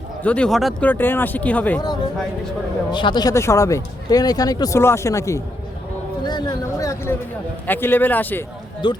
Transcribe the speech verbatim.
যদি হঠাৎ করে ট্রেন আসে কি হবে? সাথে সাথে সরাবে। ট্রেন এখানে একটু স্লো আসে নাকি? একই লেভেলে আসে। দূর